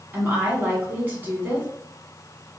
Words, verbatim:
Am I likely to do this?